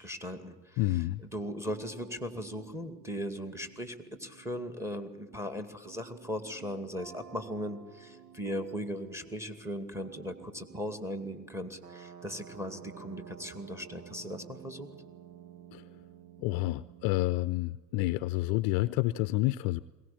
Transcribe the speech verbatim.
gestalten. Mhm. Du solltest wirklich mal versuchen, dir so 'n Gespräch mit ihr zu führen, ähm, 'n paar einfache Sachen vorzuschlagen, sei es Abmachungen, wie ihr ruhigere Gespräche führen könnt oder kurze Pausen einlegen könnt, dass ihr quasi die Kommunikation da stärkt. Hast du das mal versucht? Oha, ähm, ne, also so direkt habe ich das noch nicht versucht.